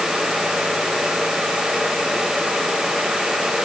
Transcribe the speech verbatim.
(no speech)